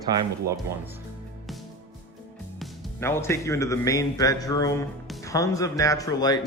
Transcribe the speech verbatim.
time with loved ones. Now we'll take you into the main bedroom. Tons of natural light.